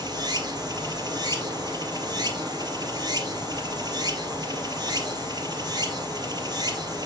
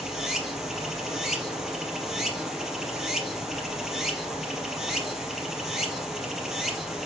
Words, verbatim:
(no speech)